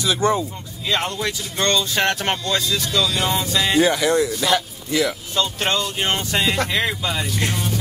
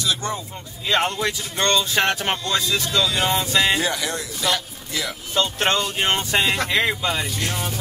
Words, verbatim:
to the Grove. From, yeah, all the way to the Grove. Shout out to my boy Cisco, you know what I'm saying? Yeah, hell yeah. So, yeah. So thrilled, you know what I'm saying? Everybody, you know what I'm saying?